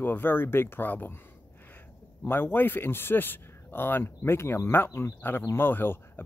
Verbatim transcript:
A very big problem. My wife insists on making a mountain out of a molehill.